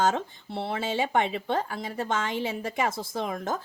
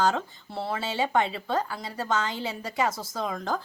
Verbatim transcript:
മാറും. മോണയിലെ പഴുപ്പ്, അങ്ങനത്തെ വായിൽ എന്തൊക്കെ അസ്വസ്ഥത ഉണ്ടോ